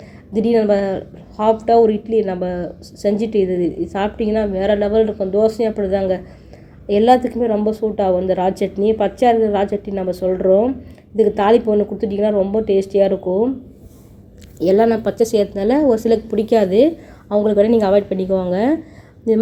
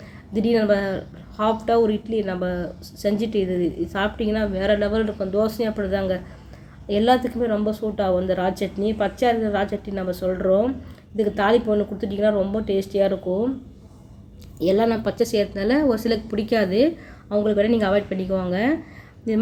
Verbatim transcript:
திடீர்னு நம்ம சாஃப்டாக ஒரு இட்லி நம்ம செஞ்சுட்டு இது சாப்பிட்டிங்கன்னா வேறு லெவல் இருக்கும். தோசையும் அப்படி தாங்க, எல்லாத்துக்குமே ரொம்ப சூட் ஆகும் இந்த ராஜ் சட்னி. பச்சை இருக்கிற ராஜ் சட்னி நம்ம சொல்கிறோம். இதுக்கு தாளிப்பு ஒன்று கொடுத்துட்டிங்கன்னா ரொம்ப டேஸ்டியாக இருக்கும். எல்லாம் நான் பச்சை செய்கிறதுனால ஒரு சிலருக்கு பிடிக்காது, அவங்களுக்கு வேறு நீங்கள் அவாய்ட் பண்ணிக்குவாங்க.